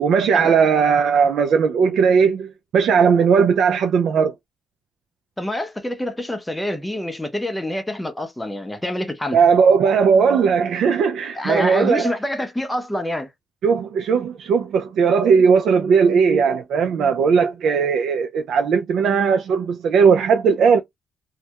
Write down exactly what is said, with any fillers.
وماشي على ما زي ما بنقول كده ايه، ماشي على المنوال بتاع لحد النهارده. طب ما يا اسطى كده كده بتشرب سجاير دي مش ماتيريال ان هي تحمل اصلا، يعني هتعمل ايه في الحمل؟ انا بقول ما انا بقول لك ما انا يعني بقول دي مش لك محتاجه تفكير اصلا يعني. شوف شوف شوف اختياراتي وصلت بيا لايه يعني، فاهم؟ ما بقول لك آه، اتعلمت منها شرب السجاير ولحد الان